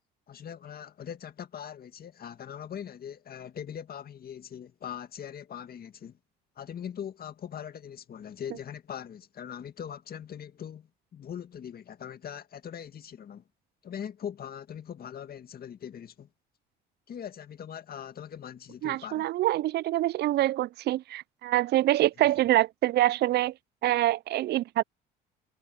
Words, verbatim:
আসলে ওরা ওদের চারটা পা রয়েছে, আহ, কারণ আমরা বলি না যে আহ, টেবিলে পা ভেঙে গিয়েছে বা চেয়ারে পা ভেঙেছে। আর তুমি কিন্তু আহ, খুব ভালো একটা জিনিস বললে যে যেখানে পা রয়েছে, কারণ আমি তো ভাবছিলাম তুমি একটু ভুল উত্তর দিবে এটা, কারণ এটা এতটা ইজি ছিল না। তবে হ্যাঁ, খুব ভা- তুমি খুব ভালোভাবে অ্যান্সারটা দিতে পেরেছো। ঠিক আছে, আমি তোমার আহ, তোমাকে মানছি যে হ্যাঁ, তুমি আসলে পারো। আমি না এই বিষয়টাকে বেশ এনজয় করছি, আহ, যে বেশ হ্যাঁ, এক্সাইটেড লাগছে যে আসলে আহ, এই এই ধাপ